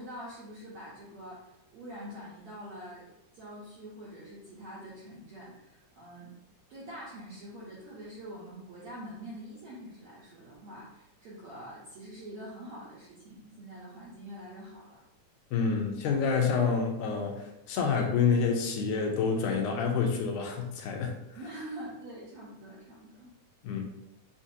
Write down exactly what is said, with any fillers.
知道是不是把这个污染转移到了郊区或者是其他的城镇？嗯，对大城市或者特别是我们国家门面的一线城市来说的话，这个其实是一个很好的事情。现在的环境越来越好了。嗯，现在像呃上海估计那些企业都转移到安徽去了吧？猜的。对，差不多，差不多。嗯。